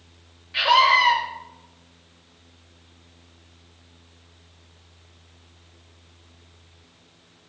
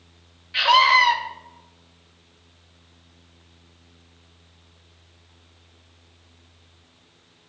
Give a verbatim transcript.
(no speech)